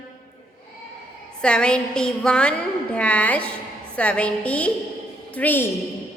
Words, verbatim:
seventy-one dash seventy-three.